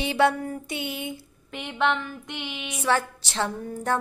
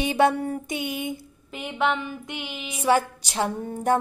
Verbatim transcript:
पिबन्ति पिबन्ति स्वच्छन्दम्